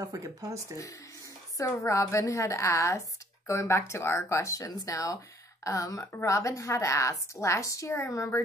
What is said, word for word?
If we could post it. So Robin had asked, going back to our questions now, um, Robin had asked, last year I remember